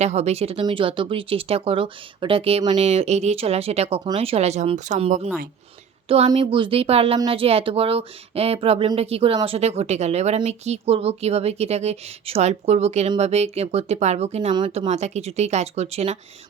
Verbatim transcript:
একটা হবে, সেটা তুমি যতবারই চেষ্টা করো ওটাকে মানে এড়িয়ে চলা, সেটা কখনোই চলা সম্ভব নয়। তো আমি বুঝতেই পারলাম না যে এত বড় প্রবলেমটা কী করে আমার সাথে ঘটে গেল। এবার আমি কী করব, কীভাবে কীটাকে সলভ করব, কিরমভাবে করতে পারবো কি না, আমার তো মাথা কিছুতেই কাজ করছে না।